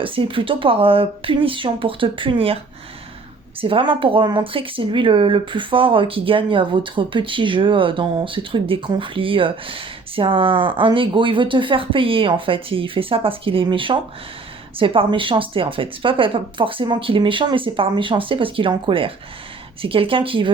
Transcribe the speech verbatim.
C'est plutôt par euh, punition, pour te punir. C'est vraiment pour euh, montrer que c'est lui le, le plus fort euh, qui gagne à votre petit jeu euh, dans ce truc des conflits. Euh, c'est un, un égo, il veut te faire payer en fait. Et il fait ça parce qu'il est méchant. C'est par méchanceté en fait. C'est pas, pas forcément qu'il est méchant, mais c'est par méchanceté parce qu'il est en colère. C'est quelqu'un qui veut